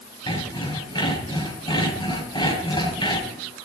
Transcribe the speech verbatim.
(no speech)